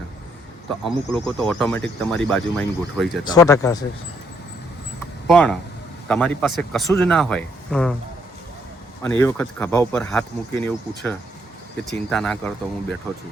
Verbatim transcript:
તો અમુક લોકો તો ઓટોમેટિક તમારી બાજુમાં આવીને ગોઠવાઈ જતા સો ટકા છે. પણ તમારી પાસે કશું જ ના હોય અને એ વખત ખભા ઉપર હાથ મૂકીને એવું પૂછે કે ચિંતા ના કરતો હું બેઠો છું,